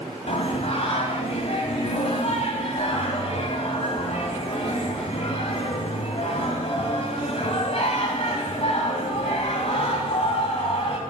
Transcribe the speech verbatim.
(no speech)